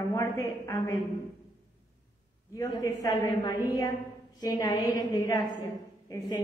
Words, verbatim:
La muerte. Amén. Dios te salve María, llena eres de gracia, el Señor